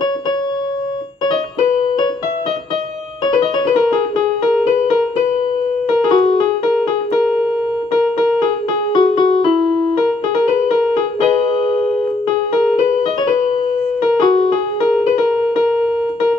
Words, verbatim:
(no speech)